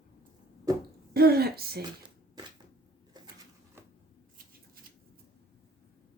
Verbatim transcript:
Let's see.